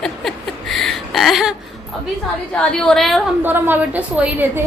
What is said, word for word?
अभी साढ़े चार ही हो रहे हैं और हम दोनों माँ बेटे सो ही लेते।